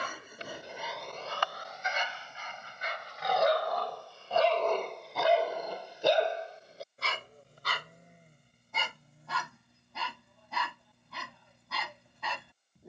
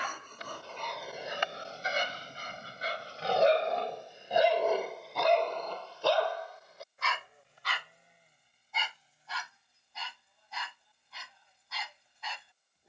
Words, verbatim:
(no speech)